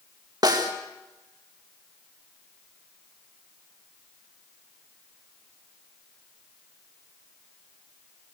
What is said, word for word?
(no speech)